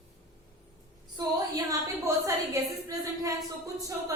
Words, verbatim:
सो so, यहाँ पे बहुत सारी गैसेस प्रेजेंट है. सो so, कुछ शो